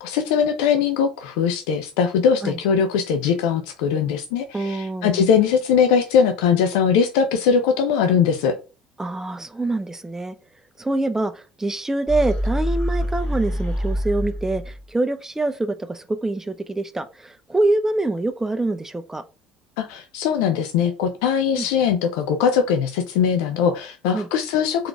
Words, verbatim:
こう説明のタイミングを工夫して、スタッフ同士ではい。協力して時間を作るんですね。うまあ、事ーん。前に説明が必要な患者さんをリストアップすることもあるんです。ああ、そうなんですね。そういえば、実習で退院前カンファレンスの強制を見て、協力し合う姿がすごく印象的でした。こういう場面はよくあるのでしょうか？あ、そうなんですね。こう退院うん。支援とかご家族への説明など、まあ、はい。複数職